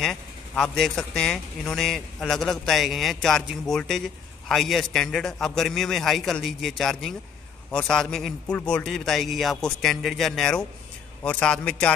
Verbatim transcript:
हैं। आप देख सकते हैं इन्होंने अलग अलग बताए गए हैं। चार्जिंग वोल्टेज हाई है स्टैंडर्ड, आप गर्मियों में हाई कर लीजिए चार्जिंग, और साथ में इनपुट वोल्टेज बताई गई है आपको स्टैंडर्ड या नैरो, और साथ में चार्ज